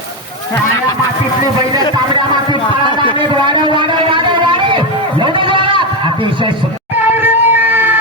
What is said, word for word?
मातीतले बैल तांबड्या मातीत वाडा वाडा वाडा वाडा अतिशय